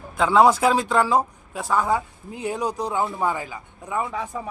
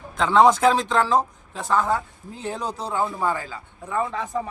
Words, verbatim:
तर नमस्कार मित्रांनो, कसा आहात? मी गेलो होतो राऊंड मारायला. राऊंड असा